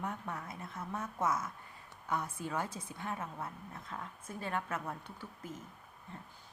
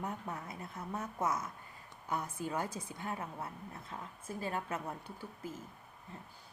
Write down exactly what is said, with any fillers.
มากมายนะคะมากกว่าสี่ร้อยเจ็ดสิบห้ารางวัลนะคะซึ่งได้รับรางวัลทุกๆปี